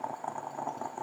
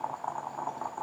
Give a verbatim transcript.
(no speech)